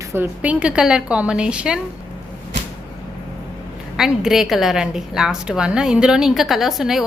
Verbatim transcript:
Full pink colour combination and grey colour అండి last one. ఇందులోని ఇంకా కలర్స్ ఉన్నాయి.